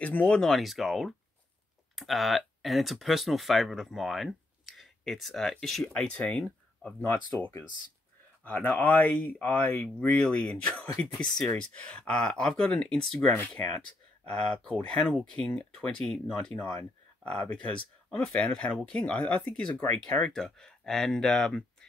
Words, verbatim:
is more nineties gold, uh, and it's a personal favourite of mine. It's uh, issue eighteen of Night Stalkers. Uh, now, I I really enjoyed this series. Uh, I've got an Instagram account uh, called Hannibal King twenty ninety-nine uh, because I'm a fan of Hannibal King. I, I think he's a great character, and um,